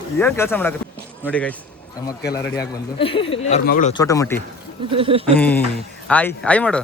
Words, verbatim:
ಏನು ಕೆಲಸ ಮಾಡಕ್ಕೆ ನೋಡಿ ಗೈಸ್, ನಮ್ಮ ಅಕ್ಕ ಎಲ್ಲ ರೆಡಿ ಆಗಿ ಬಂದು ಅವ್ರ ಮಗಳು ಚೋಟ ಮುಟ್ಟಿ. ಹ್ಮ್ ಆಯ್ ಆಯ್ ಮಾಡು.